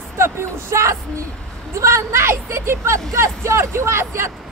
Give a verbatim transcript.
Стопи ужасни! дванайсет и под гастьор ти лазят!